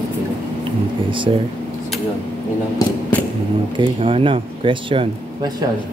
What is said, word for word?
Okay, sir. So, yun. Yun lang. Okay, ano? Question? Question.